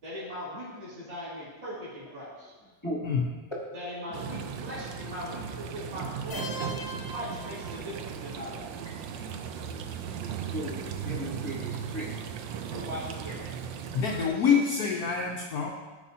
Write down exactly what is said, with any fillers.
That in my weaknesses I am made perfect in Christ. Mm-hmm. That in my weakness, in my weakness, in my flesh, Christ makes a difference in my life. Then the weak say, I am strong.